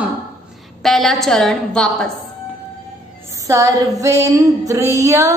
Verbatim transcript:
पहला चरण वापस सर्वेंद्रिय